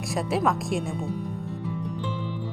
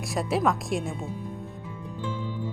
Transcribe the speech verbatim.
একসাথে মাখিয়ে নেব।